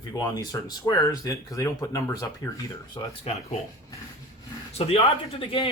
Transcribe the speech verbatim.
if you go on these certain squares, because they don't put numbers up here either. So that's kind of cool. So the object of the game